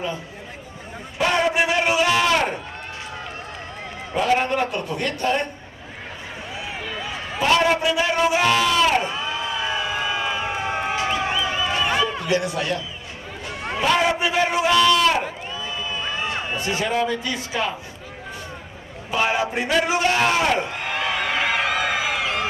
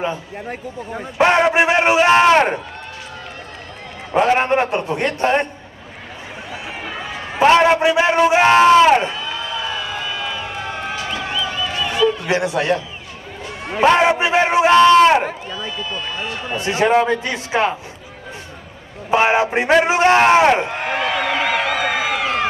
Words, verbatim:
Ya no hay cupo, joven. ¡Para primer lugar! Va ganando la Tortuguita, ¿eh? ¡Para primer lugar! Tú vienes allá. ¡Para primer lugar! Así será Metisca. ¡Para primer lugar!